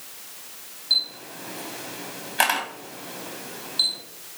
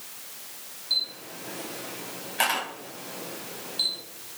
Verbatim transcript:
(no speech)